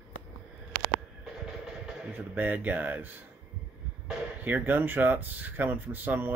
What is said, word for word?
These are the bad guys. Hear gunshots coming from somewhere.